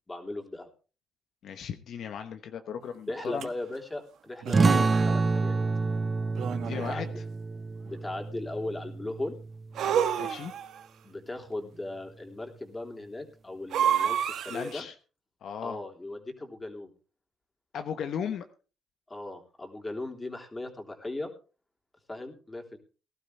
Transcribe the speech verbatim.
بعمله في دهب. ماشي اديني يا معلم كده بروجرام رحله بقى يا باشا، رحله اديني واحد. بتعدي الاول على البلو هول، ماشي، بتاخد المركب بقى من هناك او اللانش السلام ده اه يوديك ابو جالوم. ابو جالوم اه ابو جالوم دي محميه طبيعيه، فاهم؟ مية في المية